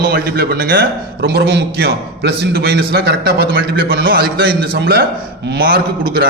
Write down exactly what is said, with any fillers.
Multiply பண்ணுங்க, ரொம்ப ரொம்ப முக்கியம். பிளஸ் இன்டு மைனஸ்லாம் கரெக்டாக பார்த்து மல்டிப்ளை பண்ணணும். அதுக்கு தான் இந்த சம்மில் மார்க் கொடுக்குறாங்க.